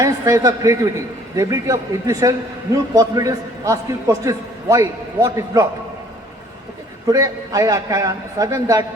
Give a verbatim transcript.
Science thrives on creativity, the ability of intuition, new possibilities, asking questions why, what is not. Okay. Today I, I am certain that